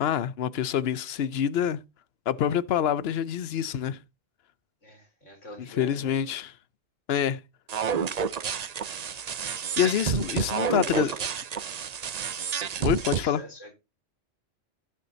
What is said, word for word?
Ah, uma pessoa bem-sucedida, a própria palavra já diz isso, né? É, é aquela que ganha, né? Infelizmente. É. E às vezes isso não tá. tra- Oi, pode falar. Sucesso é